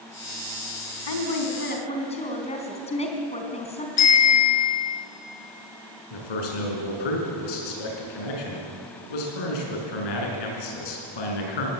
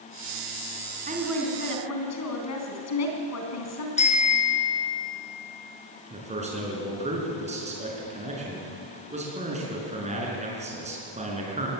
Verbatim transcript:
I'm going to kind of point two addresses to make more things simple. The first notable proof of the suspected connection was furnished with dramatic emphasis by an current